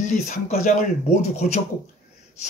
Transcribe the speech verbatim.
일, 이, 삼 과장을 모두 고쳤고